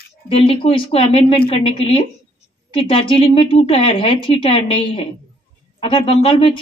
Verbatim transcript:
दिल्ली को इसको अमेंडमेंट करने के लिए कि दार्जिलिंग में टू टायर है, थ्री टायर नहीं है। अगर बंगाल में